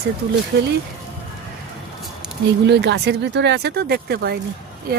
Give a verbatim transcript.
তুলে ফেলি, এইগুলো গাছের ভিতরে আছে তো দেখতে পাইনি।